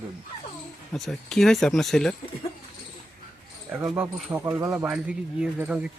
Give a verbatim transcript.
আচ্ছা কি হয়েছে আপনার ছেলের? এখন বাপু সকালবেলা বাড়ি থেকে গিয়ে দেখলাম যে